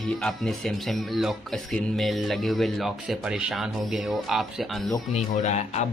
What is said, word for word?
आपने Samsung lock screen में लगे हुए लॉक से परेशान हो गए हो, आपसे अनलॉक नहीं हो रहा है, आप